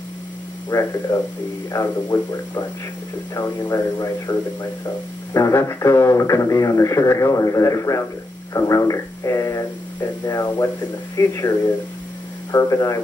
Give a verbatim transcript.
record of the Out of the Woodwork bunch, which is Tony and Larry Rice, Herb and myself. Now that's still going to be on the Sugar Hill, or is that? That's Rounder. It's on Rounder. And and now what's in the future is Herb and I